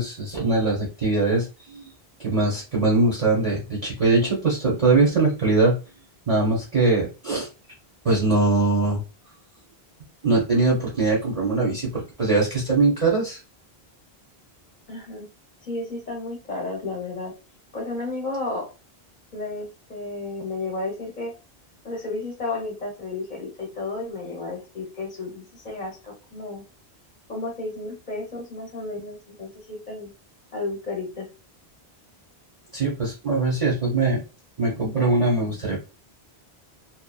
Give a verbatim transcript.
Es una de las actividades que más, que más me gustaban de, de chico. Y de hecho, pues todavía está en la actualidad. Nada más que, pues no, no he tenido oportunidad de comprarme una bici porque pues ya ves que están bien caras. Ajá. Sí, sí están muy caras, la verdad. Pues un amigo este, me llegó a decir que pues, su bici está bonita, se ve ligerita y todo, y me llegó a decir que su bici se gastó como, como seis mil pesos más o menos, entonces sí están algo caritas. Sí, pues a ver si después me, me compro una, me gustaría.